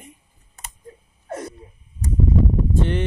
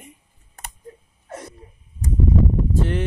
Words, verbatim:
Chị